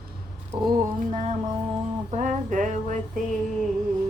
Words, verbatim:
ओम नमो भगवते